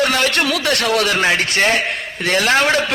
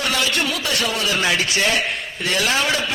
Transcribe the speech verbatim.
வச்சு மூத்த சகோதரனை அடிச்ச, இது எல்லாம் விட